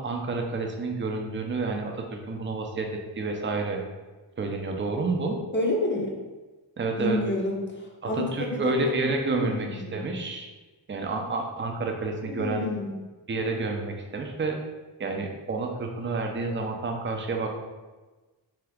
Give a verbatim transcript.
Ankara Kalesi'nin göründüğünü ve, hani, Atatürk'ün buna vasiyet ettiği vs. söyleniyor. Doğru mu bu? Öyle mi? Evet, evet. Bilmiyorum. Atatürk öyle bir yere gömülmek istemiş. Yani A A Ankara Kalesi'ni gören Hımm. bir yere gömülmek istemiş ve, yani, ona sırtını verdiğin zaman tam karşıya bak